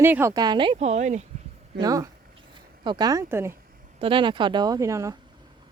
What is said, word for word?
นี่ข้าวกลางได้พอนี่เนาะข้าวกลางตัวนี้ตัวนั้นน่ะข้าวดอพี่น้องเนาะ